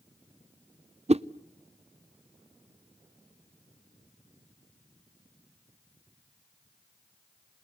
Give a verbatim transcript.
(no speech)